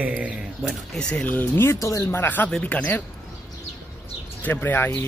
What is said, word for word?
Eh, bueno, es el nieto del Maharaja de Bikaner. Siempre hay